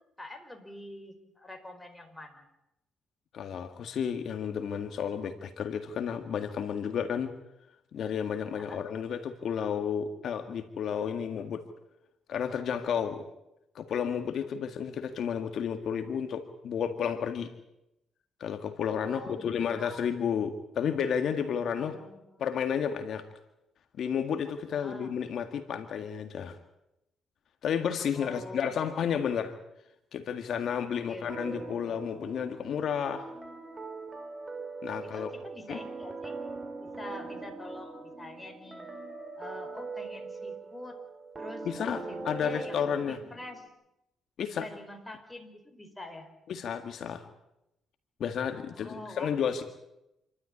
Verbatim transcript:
K M lebih rekomen yang mana? Kalau aku sih yang demen solo backpacker gitu kan nah, banyak temen juga kan dari yang banyak-banyak Heeh. orang juga itu pulau eh, di pulau ini Ubud karena terjangkau ke Pulau Ubud itu biasanya kita cuma butuh lima puluh ribu untuk buat pulang pergi. Kalau ke Pulau Rano Oh butuh lima ratus gitu. ribu. Tapi bedanya di Pulau Rano Oh. permainannya banyak. Di Ubud itu kita lebih Ah. menikmati pantainya aja. Tapi bersih, nggak ada, nggak ada Oh. sampahnya bener. Kita di sana beli Oke. makanan di Pulau Ubudnya juga murah. Nah Itu kalau kita bisa ini nggak sih? Bisa minta tolong misalnya nih, eh, oh pengen seafood, terus bisa eh, ada seafoodnya yang restorannya, masih fresh, bisa bisa, dimasakin, itu bisa ya? bisa, bisa. Biasa kita Oh, jual sih. oh,